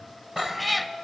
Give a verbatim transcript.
(no speech)